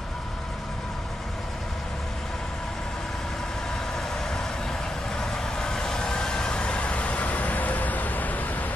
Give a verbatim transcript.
(no speech)